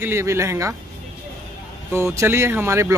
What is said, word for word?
के लिए भी लहंगा। तो चलिए हमारे ब्लॉग